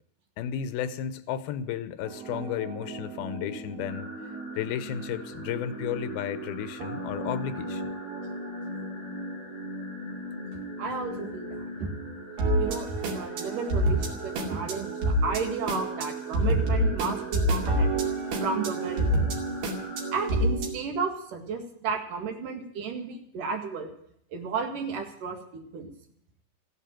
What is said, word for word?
And these lessons often build a stronger emotional foundation than relationships driven purely by tradition or obligation. I also feel that. You know, in a given relationship challenge, the idea of that commitment must be permanent from the very beginning. And instead of suggest that commitment can be gradual, evolving as trust deepens.